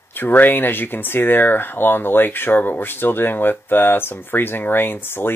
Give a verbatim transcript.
to rain, as you can see there along the lake shore, but we're still dealing with uh, some freezing rain, sleet.